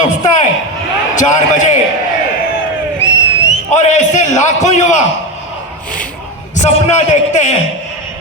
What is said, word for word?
उठता है चार बजे और ऐसे लाखों युवा सपना देखते हैं